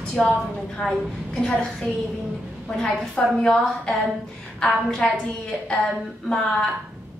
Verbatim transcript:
diofn i mwynhau cynhyrchu, fi'n mwynhau perfformio, um, a fi'n credu um, mae